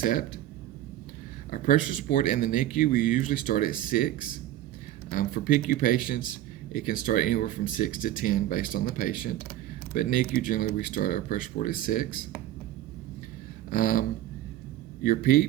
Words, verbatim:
accept. Our pressure support in the N I C U, we usually start at six. Um, for P I C U patients, it can start anywhere from six to ten based on the patient. But N I C U, generally, we start our pressure support at six. Um, your P E